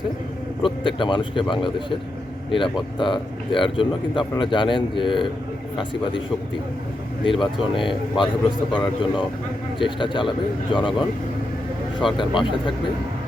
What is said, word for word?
প্রত্যেকটা মানুষকে বাংলাদেশের নিরাপত্তা দেওয়ার জন্য। কিন্তু আপনারা জানেন যে ফ্যাসিবাদী শক্তি নির্বাচনে বাধাগ্রস্ত করার জন্য চেষ্টা চালাবে, জনগণ সরকার পাশে থাকবে।